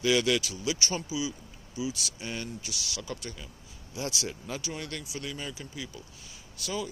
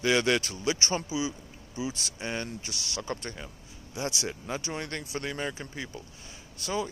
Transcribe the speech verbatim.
They are there to lick Trump boot, boots and just suck up to him. That's it. Not do anything for the American people. So